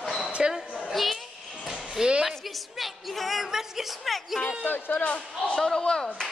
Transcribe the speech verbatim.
Chữ yeah. Yeah. Let's get smacked, you heard? Let's get smacked, you heard? Right, show, show, the, show the world.